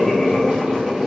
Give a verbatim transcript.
(no speech)